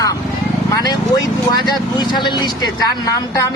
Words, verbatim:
মানে ওই দু হাজার দুই সালের লিস্টে যার নামটা